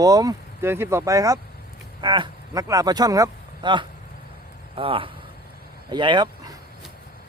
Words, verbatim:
ผมเจอคลิปต่อไปครับอ่ะนักล่าปลาช่อนครับอ่ะอ่ะใหญ่ครับ